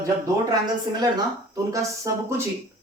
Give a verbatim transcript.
जब दो triangle similar ना तो उनका सब कुछ